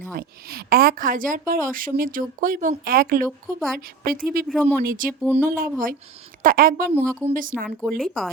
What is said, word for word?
হয়। এক হাজার বার অশ্বমেধ যজ্ঞ এবং এক লক্ষ বার পৃথিবী ভ্রমণের যে পুণ্য লাভ হয় তা একবার মহাকুম্ভে স্নান করলেই পাওয়া